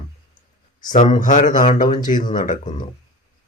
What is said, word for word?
സംഹാരതാണ്ഡവം ചെയ്തു നടക്കുന്നു.